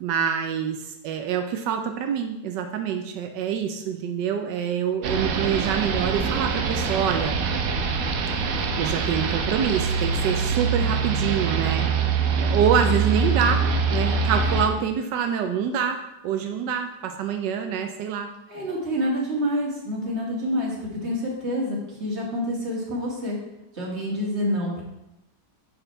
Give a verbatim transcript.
Mas é é o que falta pra mim, exatamente, é é isso, entendeu? É eu eu me planejar melhor e falar pra pessoa: "Olha, eu já tenho um compromisso, tem que ser super rapidinho, né". Ou às vezes nem dá, né, calcular o tempo e falar: "Não, não dá, hoje não dá, passa amanhã", né, sei lá. É, não tem nada demais, não tem nada demais, porque eu tenho certeza que já aconteceu isso com você, de alguém dizer não